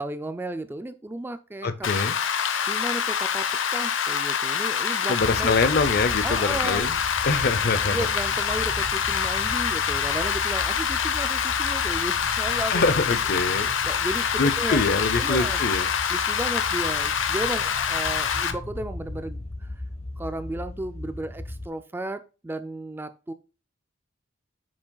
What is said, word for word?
Saling ngomel gitu, "Ini rumah kayak kap Oke. rumah nih kayak kaca pecah," kayak gitu, "ini ini Oh, berantem berasa aja" lenong ya gitu heeh. barangkali? "Iya berantem aja udah kayak kucing sama anjing," gitu, kadang-kadang gitu kan, "Aku kucing Mas, aku kucing Mas," kayak gitu, "Enggak aku kucing." Oke. Kak, jadi Lucu ceritanya ya, lebih ke heeh, lucu ya? lucu banget dia. Dia emang, eee, ibu aku tuh emang bener-bener kalau orang bilang tuh bener-bener ekstrovert dan natu